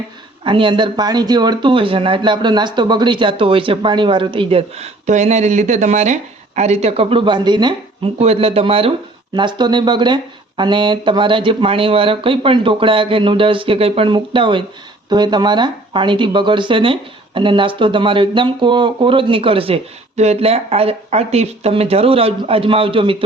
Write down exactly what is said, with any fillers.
આની અંદર પાણી જે વળતું હોય છે ને એટલે આપણો નાસ્તો બગડી જતો હોય છે, પાણીવાળું થઈ જાય, તો એના લીધે તમારે આ રીતે કપડું બાંધીને મૂકવું એટલે તમારું નાસ્તો નહીં બગડે અને તમારા જે પાણીવાળા કંઈ પણ ઢોકળા કે નૂડલ્સ કે કંઈ પણ મૂકતા હોય તો એ તમારા પાણીથી બગડશે નહીં અને નાસ્તો તમારો એકદમ કોરો જ નીકળશે. તો એટલે આ આ ટિપ્સ તમે જરૂર અજમાવજો મિત્રો.